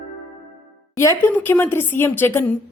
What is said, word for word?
AP ముఖ్యమంత్రి CM Jagan